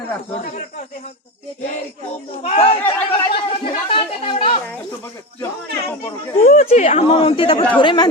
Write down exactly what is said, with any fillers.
पूछे हम थोरै